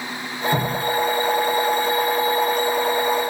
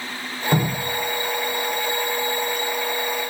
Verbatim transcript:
(no speech)